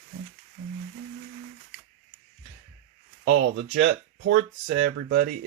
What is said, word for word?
All the jet ports, everybody